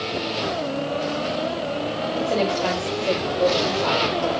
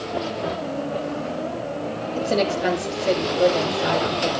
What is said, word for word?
It's an expensive city to live inside.